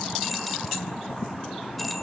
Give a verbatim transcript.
(no speech)